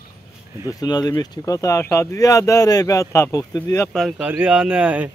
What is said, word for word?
কিন্তু সোনালি মিষ্টি কথা সাদিয়া দে রে ব্যথা ভক্তি দিয়া প্রাণ কারিয়া নেয়।